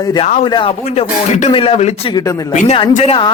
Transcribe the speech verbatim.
രാവിലെ അബുവിന്റെ ഫോൺ കിട്ടുന്നില്ല, വിളിച്ചു കിട്ടുന്നില്ല. പിന്നെ അഞ്ചര